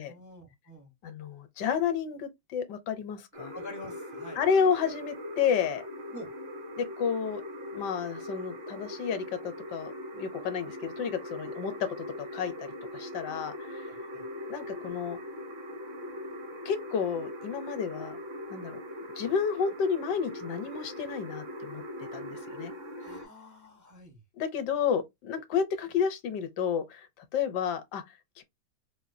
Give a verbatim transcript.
え、おお、ほう。あの、ジャーナリングって分かりますか？分かります。はい。あれを始めて、ほう。で、こう、まあ、その正しいやり方とかよくわかんないんですけど、とにかくその思ったこととかを書いたりとかしたら、ええええ。なんかこの結構今までは、なんだろう、自分ほんとに毎日何もしてないなって思ってたんですよね。はあ、はい。だけど、なんかこうやって書き出してみると、例えば、あ、き